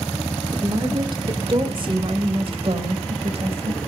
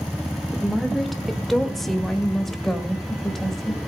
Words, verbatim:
Margaret, I don't see why you must go, he protested.